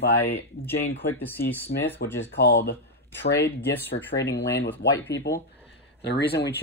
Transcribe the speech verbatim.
by Jane Quick to See Smith, which is called Trade, Gifts for Trading Land with White People. The reason we